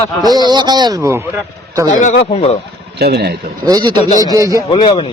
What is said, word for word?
একাই আসবো, ফোন করো। চাবি নাই তো, এই যে চাবি, এই যে বলে হবে না।